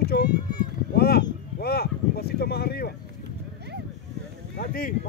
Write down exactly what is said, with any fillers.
Guada, Guada, un pasito más arriba. Nati.